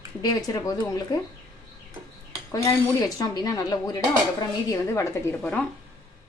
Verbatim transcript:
இப்படியே வச்சுற போது உங்களுக்கு கொஞ்ச நாள் மூடி வச்சிட்டோம் அப்படின்னா நல்லா ஊறிடும். அதுக்கப்புறம் மீதியை வந்து வடை தட்டிட போகிறோம்.